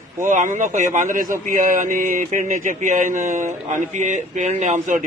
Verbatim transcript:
आमी नको हे बांद्रेचो पी आय आनी पेडणेचे पी आय आनी पेडणे आमचो